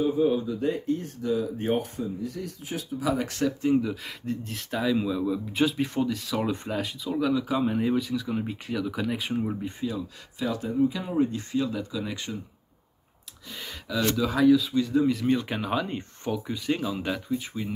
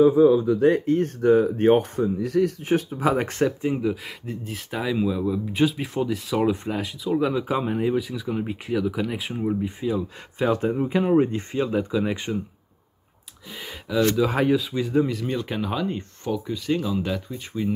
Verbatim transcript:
of the day is the the orphan. This is just about accepting the, the this time where, where just before this solar flash, it's all gonna come and everything's gonna be clear. The connection will be feel, felt, and we can already feel that connection. Uh, the highest wisdom is milk and honey, focusing on that which we